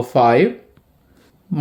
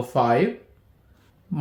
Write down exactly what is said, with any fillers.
five